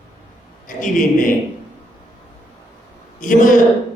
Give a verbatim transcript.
ඇති වෙන්නේ. එහෙම